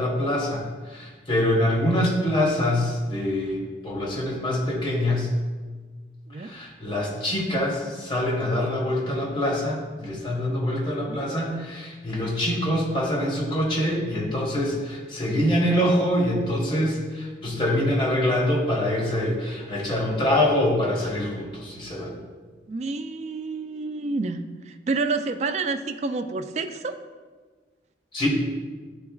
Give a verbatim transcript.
la plaza, pero en algunas plazas de poblaciones más pequeñas, las chicas salen a dar la vuelta a la plaza, le están dando vuelta a la plaza, y los chicos pasan en su coche y entonces se guiñan el ojo y entonces pues terminan arreglando para irse a echar un trago o para salir juntos y se van. Mira, pero los separan así como por sexo. Sí.